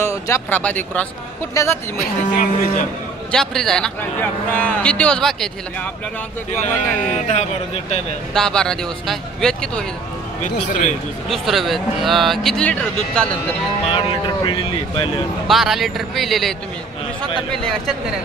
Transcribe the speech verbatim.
Jafarabadi cross कुठल्या जातीची म्हैस? जाफरीच आहे ना? किती दिवस बाकी आहे तिला? दहा बारा दिवस दहा बारा दिवस काय वेद किती होईल? दुसरं वेद. किती लिटर दूध चालेल? बारा लिटर पिलेली बारा लिटर पिलेले आहे. तुम्ही तुम्ही स्वतः पिले शेतकऱ्या